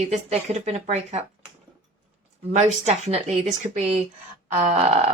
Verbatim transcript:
This, there could have been a breakup. Most definitely. This could be uh,